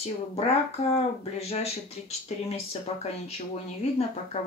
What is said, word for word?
Силы брака в ближайшие три-четыре месяца пока ничего не видно, пока